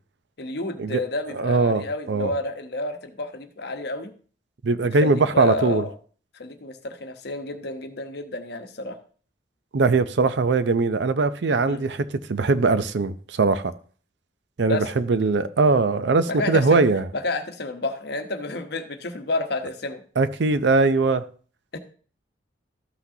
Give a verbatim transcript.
اليود ده ج- ده بيبقى عالي اه قوي، اللي هو اه اللي هو ريحة البحر دي بتبقى عالية قوي. بيبقى جاي من بتخليك البحر على بقى طول. اه تخليك مسترخي نفسيا جدا جدا جدا يعني الصراحة. لا هي بصراحة هواية جميلة. أنا بقى في مم. عندي حتة بحب أرسم بصراحة. يعني رسم. بحب ال آه ما رسم كده كده هترسم ما هواية. كده هترسم البحر يعني، انت ب- ب- بتشوف البحر فهترسمه. أكيد أيوه.